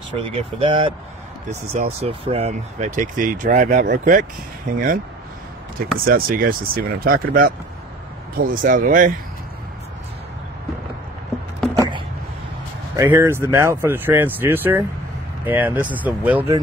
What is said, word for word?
It's really good for that. This is also from, if I take the drive out real quick, hang on. I'll take this out so you guys can see what I'm talking about. Pull this out of the way. Okay. Right here is the mount for the transducer, and this is the Wildern